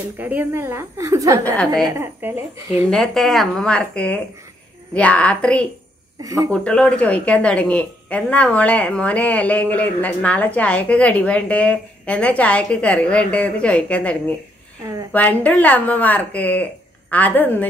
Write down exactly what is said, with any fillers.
അതെ, ഇന്നത്തെ അമ്മമാർക്ക് രാത്രി കുട്ടികളോട് ചോദിക്കാൻ തുടങ്ങി, എന്നാ മോളെ മോനെ അല്ലെങ്കിൽ നാളെ ചായക്ക് കടി വേണ്ടേ, എന്നാ ചായക്ക് കറി വേണ്ടേ എന്ന് ചോദിക്കാൻ തുടങ്ങി. പണ്ടുള്ള അമ്മമാർക്ക് അതൊന്നും